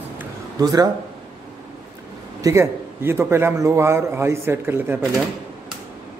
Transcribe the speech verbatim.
दूसरा, ठीक है, ये तो पहले हम लो हाई हाई सेट कर लेते हैं पहले हम।